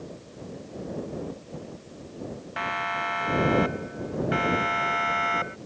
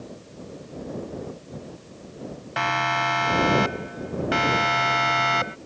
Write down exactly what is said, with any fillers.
(no speech)